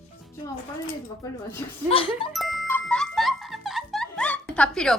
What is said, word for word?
집중하고 빨리 해도 막걸리 마시겠지? 다 필요